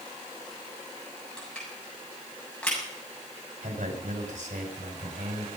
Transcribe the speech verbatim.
And I'll be able to say it like an